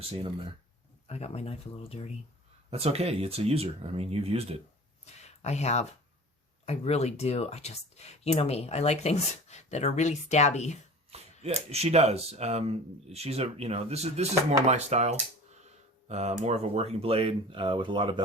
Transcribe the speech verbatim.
Seeing them there. I got my knife a little dirty. That's okay. It's a user. I mean, you've used it. I have. I really do. I just, you know me. I like things that are really stabby. Yeah, she does. Um, she's a, you know, this is this is more my style. Uh, more of a working blade uh, with a lot of